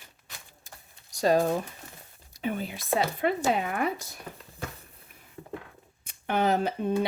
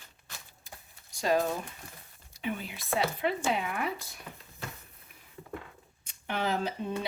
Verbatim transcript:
So, and we are set for that. Um,